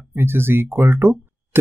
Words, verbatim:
which is equal to